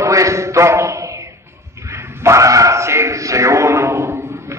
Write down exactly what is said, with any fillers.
Questo para hacerse uno